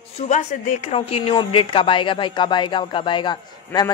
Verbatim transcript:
सुबह से देख रहा हूँ कि न्यू अपडेट कब आएगा भाई, कब आएगा कब आएगा। मैं